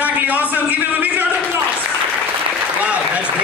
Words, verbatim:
Exactly awesome. Give him a big round of applause. Wow, that's great.